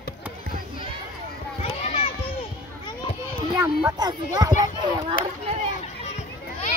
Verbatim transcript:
ये अम्मा कैसी है?